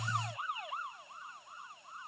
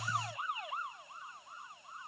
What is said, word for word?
(no speech)